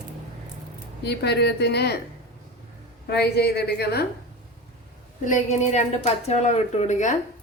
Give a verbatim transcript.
ഈ പരുവത്തിന് ഫ്രൈ ചെയ്തെടുക്കണം. ഇതിലേക്ക് ഇനി രണ്ട് പച്ചവെള്ളം ഇട്ട് കൊടുക്കുക.